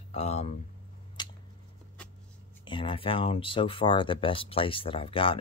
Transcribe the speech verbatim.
Um, and I found so far the best place that I've gotten